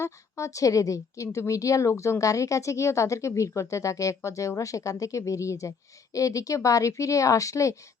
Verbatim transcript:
আ ছেড়ে দেই। কিন্তু মিডিয়ার লোকজন গাড়ির কাছে গিয়েও তাদেরকে ভিড় করতে থাকে। এক পর্যায়ে ওরা সেখান থেকে বেরিয়ে যায়। এদিকে বাড়ি ফিরে আসলে